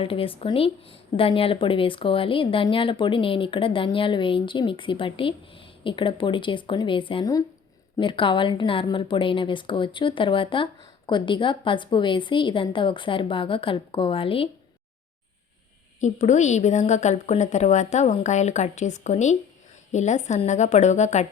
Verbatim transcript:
Salt వేసుకొని ధనియాల పొడి వేసుకోవాలి. ధనియాల పొడి నేను ఇక్కడ ధనియాలు వేయించి మిక్సీ పట్టి ఇక్కడ పొడి చేసుకొని వేసాను. మీరు కావాలంటే నార్మల్ పొడి అయినా వేసుకోవచ్చు. తర్వాత కొద్దిగా పసుపు వేసి ఇదంతా ఒకసారి బాగా కలుపుకోవాలి. ఇప్పుడు ఈ విధంగా కలుపుకున్న తర్వాత వంకాయలు కట్ చేసుకొని ఇలా సన్నగా పొడవుగా కట్